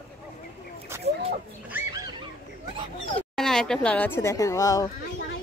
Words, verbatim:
এখানে একটা ফ্লাওয়ার আছে দেখেন, ওয়াও।